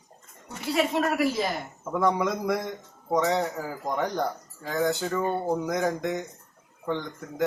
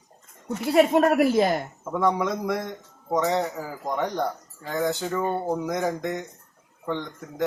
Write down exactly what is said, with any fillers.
കുട്ടിക്ക് ചെരുപ്പ് കൊടുക്കില്ലേ? അപ്പൊ നമ്മള് ഇന്ന് കൊറേ കൊറേ അല്ല ഏകദേശം ഒരു ഒന്ന് രണ്ട് കൊല്ലത്തിന്റെ